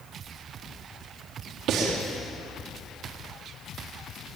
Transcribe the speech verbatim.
(no speech)